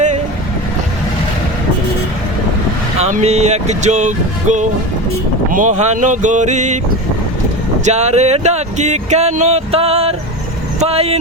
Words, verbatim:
আমি এক যোগ্য মহানগরী, যারে ডাকি কেন তার পাই